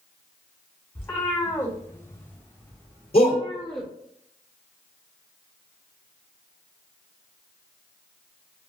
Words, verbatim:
Boom.